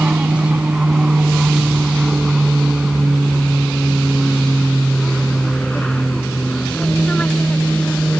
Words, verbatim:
Itu masih kecil.